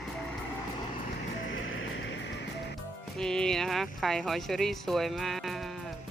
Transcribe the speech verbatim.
นี่นะคะไข่หอยเชอรี่สวยมาก